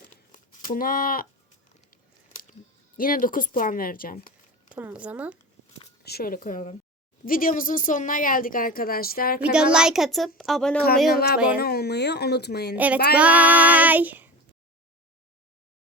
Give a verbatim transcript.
Buna yine dokuz puan vereceğim. Tamam o zaman. Şöyle koyalım. Videomuzun sonuna geldik arkadaşlar. Videoya like atıp abone olmayı unutmayın. Kanala abone olmayı unutmayın. Evet, bye bye.